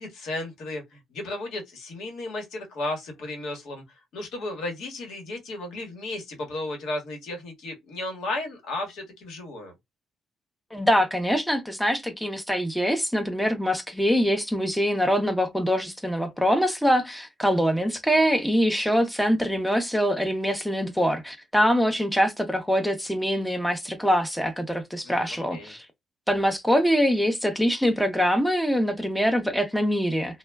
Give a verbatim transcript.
и центры, где проводят семейные мастер-классы по ремеслам, ну, чтобы родители и дети могли вместе попробовать разные техники не онлайн, а все-таки вживую. Да, конечно, ты знаешь, такие места есть. Например, в Москве есть музей народного художественного промысла Коломенское и еще Центр ремесел Ремесленный двор. Там очень часто проходят семейные мастер-классы, о которых ты М, спрашивал. окей. В Подмосковье есть отличные программы, например, в Этномире.